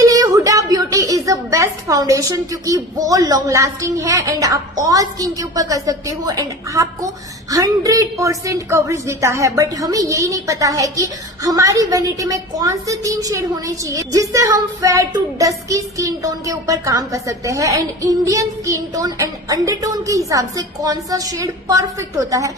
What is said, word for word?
Hooda beauty is the best foundation क्योंकि वो long lasting है एंड आप ऑल स्किन के ऊपर कर सकते हो एंड आपको हंड्रेड परसेंट कवरेज देता है। बट हमें यही नहीं पता है कि हमारी वैनिटी में कौन से तीन शेड होने चाहिए जिससे हम fair to dusky skin tone के ऊपर काम कर सकते हैं and Indian skin tone and undertone के हिसाब से कौन सा शेड परफेक्ट होता है